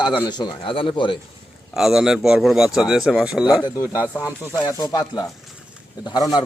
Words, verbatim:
আজানের সময়, আজানের পরে, আজানের পর পর বাচ্চা দিয়েছে মাশাআল্লাহ। দুইটা চামচুচা এত পাতলা ধারণার